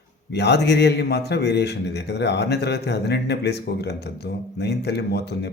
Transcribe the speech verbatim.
ಯಾದಗಿರಿಯಲ್ಲಿ ಮಾತ್ರ ವೇರಿಯೇಷನ್ ಇದೆ. ಯಾಕಂದರೆ ಆರನೇ ತರಗತಿ ಹದಿನೆಂಟನೇ ಪ್ಲೇಸ್ಗೆ ಹೋಗಿರೋಂಥದ್ದು, ನೈನ್ತಲ್ಲಿ ಮೂವತ್ತೊಂದನೇ